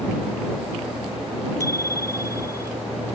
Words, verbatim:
(no speech)